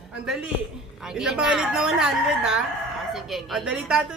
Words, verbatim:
Ang dali. Isa pa ulit na one hundred, ha? Oh, sige. O, dali tato.